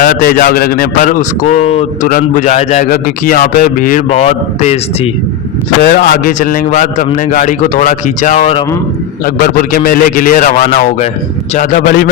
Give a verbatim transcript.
तेज आग लगने पर उसको तुरंत बुझाया जाएगा, क्योंकि यहाँ पे भीड़ बहुत तेज़ थी। फिर आगे चलने के बाद हमने गाड़ी को थोड़ा खींचा और हम अकबरपुर के मेले के लिए रवाना हो गए। ज़्यादा बड़ी